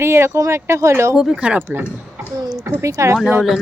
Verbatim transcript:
এরকম একটা হলো, খুবই খারাপ লাগে, খুবই খারাপ মনে হলো।